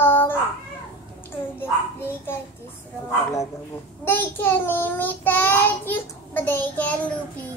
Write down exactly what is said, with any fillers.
They get this wrong. They can imitate you, but they can do